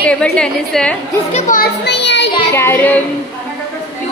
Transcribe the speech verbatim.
table tennis है जिसके balls नहीं है, कैरम